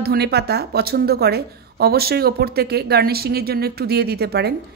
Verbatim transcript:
ধনেপাতা পছন্দ করে অবশ্যই ওপর থেকে গার্নিশিংয়ের জন্য একটু দিয়ে দিতে পারেন।